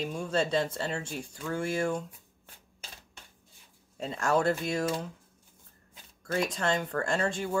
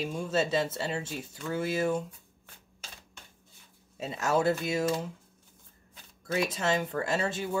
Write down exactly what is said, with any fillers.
Move that dense energy through you and out of you. Great time for energy work.